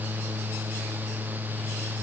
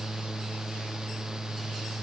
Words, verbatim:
(no speech)